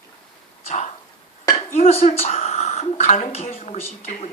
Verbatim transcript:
자, 이것을 참 가능케 해주는 것이 있겠군요.